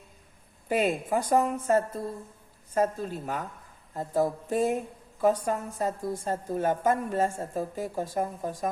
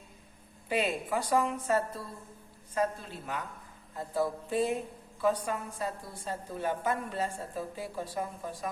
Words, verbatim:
P nol satu satu lima atau P nol satu satu delapan belas atau P nol nol